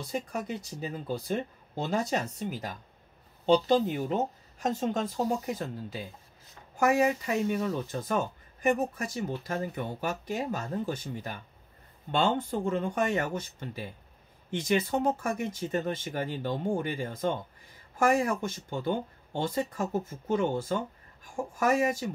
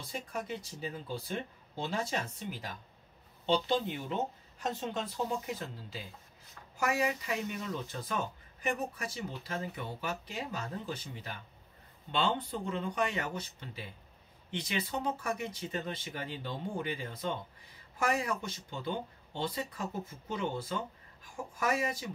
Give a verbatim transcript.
어색하게 지내는 것을 원하지 않습니다. 어떤 이유로 한순간 서먹해졌는데 화해할 타이밍을 놓쳐서 회복하지 못하는 경우가 꽤 많은 것입니다. 마음속으로는 화해하고 싶은데 이제 서먹하게 지내던 시간이 너무 오래되어서 화해하고 싶어도 어색하고 부끄러워서 화해하지